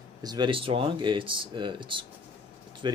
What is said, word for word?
is very strong. It's uh, it's